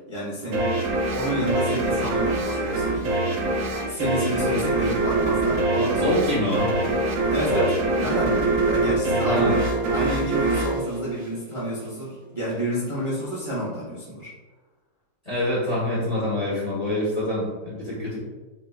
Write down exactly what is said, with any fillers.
Yani senin onun yanında senin insanı yok. Senin ismini söylesek de bakmazlar. Son kim o? Evet evet. Yani gerçi siz aynı, aynı gibi olmasanız da birbirinizi tanıyorsunuzdur. Yani birbirinizi tanımıyorsunuzdur, sen onu tanıyorsundur. Evet, tahmin ettim adam o yarışmada. O herif zaten bir tık kötü